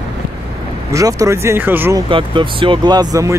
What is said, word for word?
Уже второй день хожу, как-то все, глаз замылил.